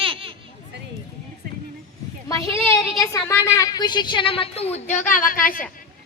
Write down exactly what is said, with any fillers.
ಮಹಿಳೆಯರಿಗೆ ಸಮಾನ ಹಕ್ಕು, ಶಿಕ್ಷಣ ಮತ್ತು ಉದ್ಯೋಗ ಅವಕಾಶ.